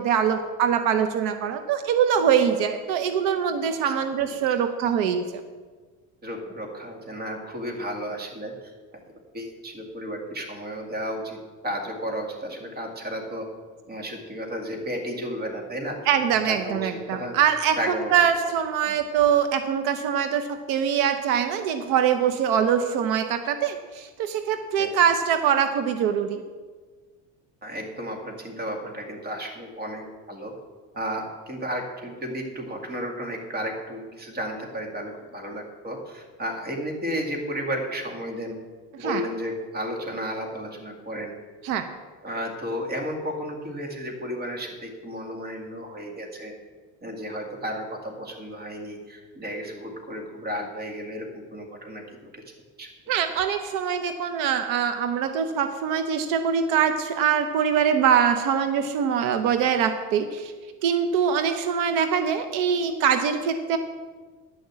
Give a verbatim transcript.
মধ্যে আলোপ আলাপ আলোচনা করা। তো এগুলো হয়েই যায়। তো এগুলোর মধ্যে সামঞ্জস্য রক্ষা হয়েই যায়। র রক্ষা হচ্ছে না, খুবই ভালো আসলে। এতটুকুই আসলে পরিবারকে সময়ও দেওয়া উচিত, কাজও করা উচিত। আসলে কাজ ছাড়া তো আ সত্যি কথা যে পেটই চলবে না, তাই না? একদম, কাজ তো একদম, সত্যি একদম। কথা আর টাকা এখনকার সময় তো এখনকার সময় তো স কেউই আর চায় না যে ঘরে বসে অলস সময় কাটাতে। তো সেক্ষেত্রে হ্যাঁ, কাজটা করা খুবই জরুরি। একদম আপনার চিন্তা ভাবনাটা কিন্তু আসলে অনেক ভালো। আ কিন্তু আরেকটু যদি একটু ঘটনা-টটনা একটু আরেকটু কিছু জানতে পারি তাহলে খুব ভালো লাগতো। আ এমনিতে এই যে পরিবারকে সময় দেন, হ্যাঁ, বললেন যে আলোচনা, আলাপ আলোচনা করেন। হ্যাঁ। আ তো এমন কখনো কি হয়েছে যে পরিবারের সাথে একটু মনোমালিন্য হয়ে গেছে? আ যে হয়তো কারোর কথা পছন্দ হয়নি। দেখা গেছে হুট করে খুব রাগ হয়ে গেল। এরকম কোনো ঘটনা কি ঘটেছে? হ্যাঁ, অনেক সময় দেখুন আ আ আমরা তো সবসময় চেষ্টা করি কাজ আর পরিবারের বা সামঞ্জস্য ম বজায় রাখতে। কিন্তু অনেক সময় দেখা যায় এই কাজের ক্ষেত্রে